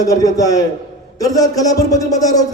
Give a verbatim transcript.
गरजेचं आहे. कर्जत खालापूर मधील माझा